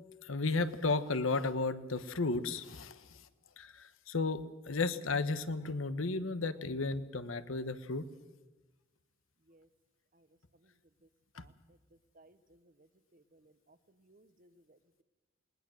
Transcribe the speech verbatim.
we have talked a lot about the fruits. So just I just want to know, do you know that even tomato is a fruit? Yes, I was coming to this fact that disguised as a vegetable and often used as a vegetable.